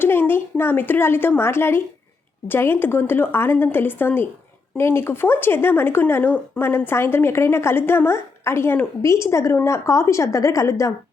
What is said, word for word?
రోజునైంది నా మిత్రురాలితో మాట్లాడి. జయంత్ గొంతులో ఆనందం తెలుస్తోంది. నేను నీకు ఫోన్ చేద్దాం అనుకున్నాను. మనం సాయంత్రం ఎక్కడైనా కలుద్దామా అడిగాను. బీచ్ దగ్గర ఉన్న కాఫీ షాప్ దగ్గర కలుద్దాం.